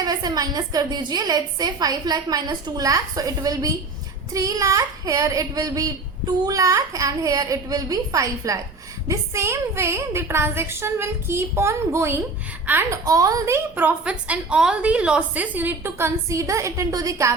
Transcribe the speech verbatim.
वैसे माइनस कर दीजिए. Let's say five lakh minus two lakh, so it will be three lakh, here it will be two lakh, and here it will be five lakh. The same way the transaction will keep on going, and all the profits and all the losses you need to consider it into the capital